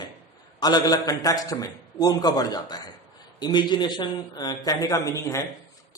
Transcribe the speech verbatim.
अलग अलग कंटेक्स्ट में, वो उनका बढ़ जाता है। इमेजिनेशन कहने का मीनिंग है